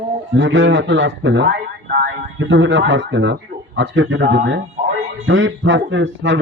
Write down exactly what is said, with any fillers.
লিগে হচ্ছে লাস্ট খেলা, কিন্তু এটা ফার্স্ট খেলা আজকের দিনের জন্য। Deep versus